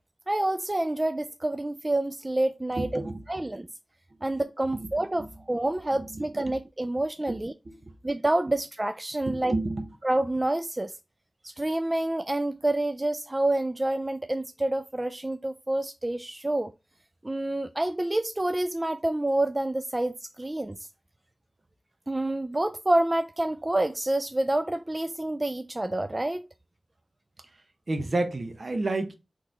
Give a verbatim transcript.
I also enjoy discovering films late night in silence, and the comfort of home helps me connect emotionally without distraction like crowd noises. Streaming encourages how enjoyment instead of rushing to first day show. Mm, I believe stories matter more than the side screens. Mm, both format can coexist without replacing the each other, right? Exactly. I like